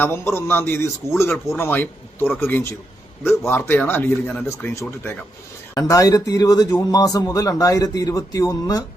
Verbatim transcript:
November ഒന്നാം തീയതി സ്കൂളുകൾ പൂർണ്ണമായും തുറക്കുകയും ചെയ്തു. ഇത് വാർത്തയാണ്. അല്ലെങ്കിൽ ഞാൻ എന്റെ സ്ക്രീൻഷോട്ട് ഇട്ടേക്കാം. രണ്ടായിരത്തി ഇരുപത് ജൂൺ മാസം മുതൽ രണ്ടായിരത്തി ഇരുപത്തി ഒന്ന്